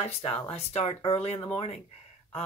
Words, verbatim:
lifestyle. I start early in the morning.